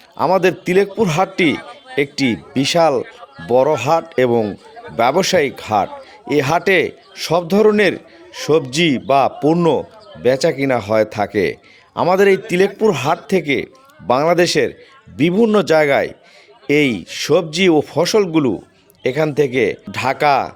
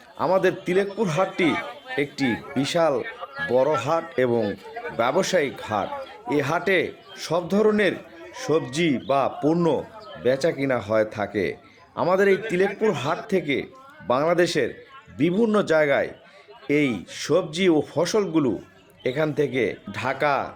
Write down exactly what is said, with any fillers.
আমাদের তিলেকপুর হাটটি একটি বিশাল বড় হাট এবং ব্যবসায়িক হাট। এই হাটে সব ধরনের সবজি বা পণ্য বেচা কিনা হয়ে থাকে। আমাদের এই তিলেকপুর হাট থেকে বাংলাদেশের বিভিন্ন জায়গায় এই সবজি ও ফসলগুলো এখান থেকে ঢাকা